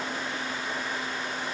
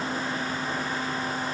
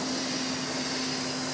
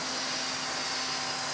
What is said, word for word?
(no speech)